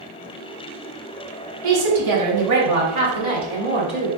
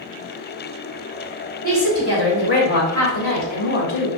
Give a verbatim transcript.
They sit together in the Red Rock half the night and more, too.